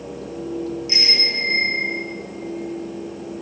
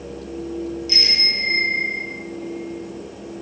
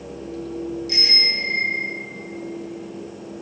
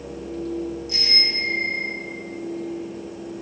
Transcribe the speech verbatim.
(no speech)